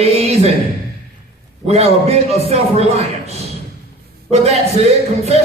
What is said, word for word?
And we have a bit of self-reliance. But that said, confess